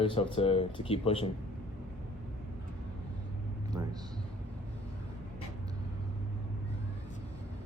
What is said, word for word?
yourself to, to keep pushing. Nice.